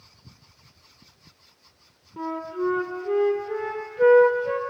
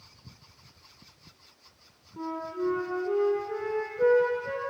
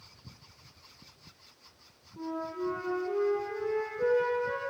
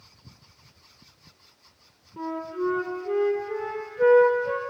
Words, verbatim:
(no speech)